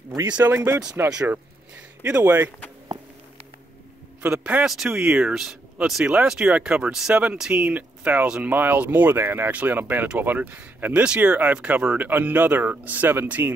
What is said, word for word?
reselling boots? Not sure. Either way, for the past two years, let's see, last year I covered seventeen thousand miles, more than actually, on a Bandit twelve hundred. And this year I've covered another seventeen